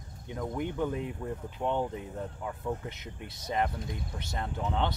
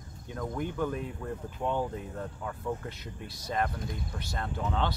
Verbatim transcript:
You know, we believe we have the quality that our focus should be seventy percent on us.